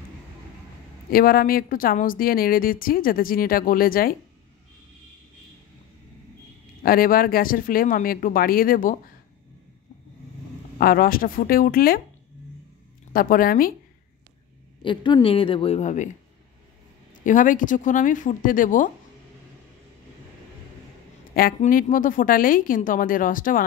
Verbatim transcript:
এবার আমি একটু চামচ দিয়ে নেড়ে দিচ্ছি যাতে চিনিটা গলে যায়। আর এবার গ্যাসের ফ্লেম আমি একটু বাড়িয়ে দেব। আর রসটা ফুটে উঠলে তারপরে আমি একটু নেড়ে দেব। এভাবে এভাবে কিছুক্ষণ আমি ফুটতে দেব। এক মিনিট মতো ফোটালেই কিন্তু আমাদের রসটা